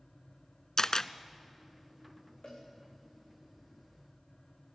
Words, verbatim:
(no speech)